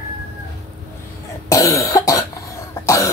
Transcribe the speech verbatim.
(no speech)